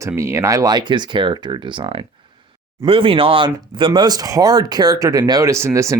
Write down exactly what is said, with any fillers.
to me, and I like his character design. Moving on, the most hard character to notice in this